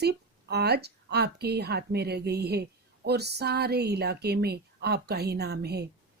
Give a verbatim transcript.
सिर्फ आज आपके हाथ में रह गई है और सारे इलाके में आपका ही नाम है।